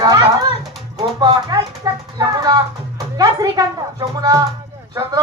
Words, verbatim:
Gopa Yamuna Shrikant Yamuna Chandra